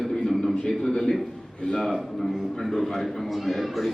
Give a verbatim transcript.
ನಮ್ಮ ಕ್ಷೇತ್ರದಲ್ಲಿ ಎಲ್ಲ ನಮ್ಮ ಮುಖಂಡರು ಕಾರ್ಯಕ್ರಮವನ್ನು ಏರ್ಪಡಿಸಿ